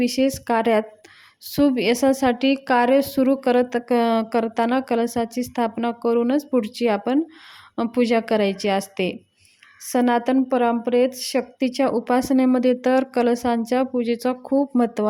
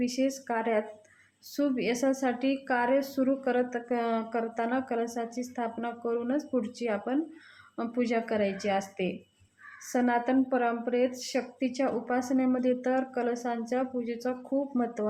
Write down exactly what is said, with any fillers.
विशेष कार्यात शुभ यशासाठी कार्य सुरू करत क करताना कलशाची स्थापना करूनच पुढची आपण पूजा करायची असते. सनातन परंपरेत शक्तीच्या उपासनेमध्ये तर कलशांच्या पूजेचा खूप महत्त्व